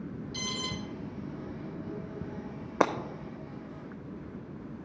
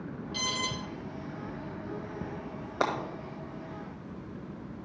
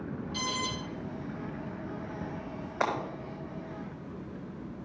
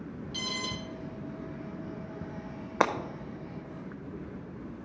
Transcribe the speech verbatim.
(no speech)